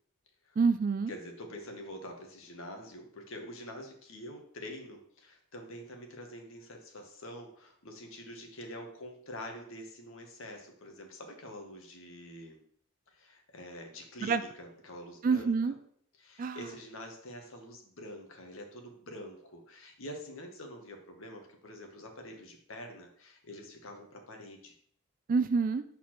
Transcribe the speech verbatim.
Quer Uhum. dizer, tô pensando em voltar para esse ginásio, porque o ginásio que eu treino também tá me trazendo insatisfação, no sentido de que ele é o contrário desse num excesso, por exemplo, sabe aquela luz de, eh, de Bran clínica, aquela luz branca? uhum. Esse ginásio tem essa luz branca, ele é todo branco. E, assim, antes eu não via problema, porque, por exemplo, os aparelhos de perna, eles ficavam pra parede. Uhum.